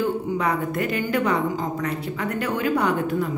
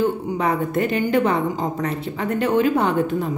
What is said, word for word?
ഭാഗത്ത് രണ്ട് ഭാഗം ഓപ്പൺ ആയിരിക്കും. അതിൻ്റെ ഒരു ഭാഗത്ത് നമ്മൾ